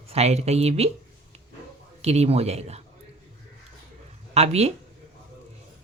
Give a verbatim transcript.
Side का ये भी क्रीम हो जाएगा। अब ये